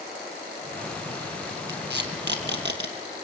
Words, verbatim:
(no speech)